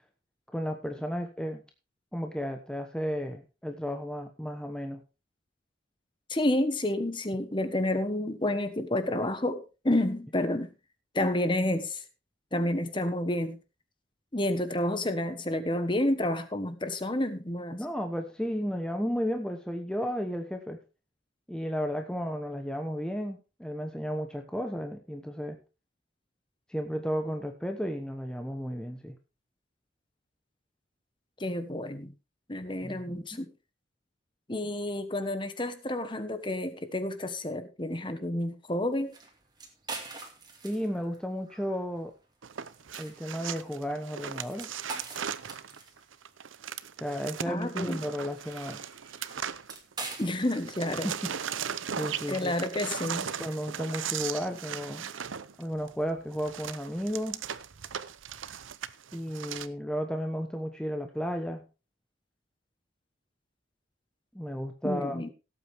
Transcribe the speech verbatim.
con las personas eh, como que te hace el trabajo más, más ameno. Sí, sí, sí, y el tener un buen equipo de trabajo, perdón, también es, también está muy bien. Y en tu trabajo se la, se la llevan bien, trabajas con más personas, más. No, pues sí, nos llevamos muy bien, pues soy yo y el jefe. Y la verdad como nos las llevamos bien, él me ha enseñado muchas cosas y entonces siempre todo con respeto y nos las llevamos muy bien, sí. Qué bueno, me alegra mucho. Y cuando no estás trabajando, ¿qué, qué te gusta hacer? ¿Tienes algún hobby? Sí, me gusta mucho el tema de jugar en los ordenadores. O sea, ese Ah, es lo relacionado. claro, Sí, sí, sí. claro que sí. Pues me gusta mucho jugar, tengo algunos juegos que juego con unos amigos y luego también me gusta mucho ir a la playa, me Muy gusta bien.